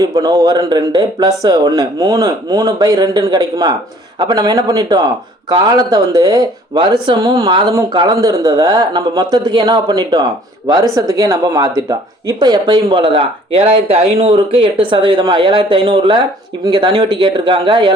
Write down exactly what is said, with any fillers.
பண்ணுவோம். ஓரன் ரெண்டு ப்ளஸ் ஒன்று மூணு மூணு பை ரெண்டுன்னு கிடைக்குமா? அப்போ நம்ம என்ன பண்ணிட்டோம், காலத்தை வந்து வருஷமும் மாதமும் கலந்து இருந்ததை நம்ம மொத்தத்துக்கு என்ன பண்ணிட்டோம், வருஷத்துக்கே நம்ம மாற்றிட்டோம். இப்போ எப்பயும் போல தான் ஏழாயிரத்தி ஐநூறுக்கு எட்டு சதவீதமாக ஏழாயிரத்தி ஐநூறில் இப்போ இங்கே தனி வட்டி கேட்டிருக்காங்க.